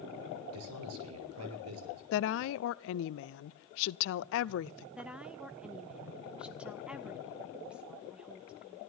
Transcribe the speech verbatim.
Dishonesty, private business. That I or any man should tell everything. That I or any man should tell everything.